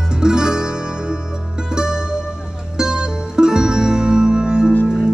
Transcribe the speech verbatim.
(no speech)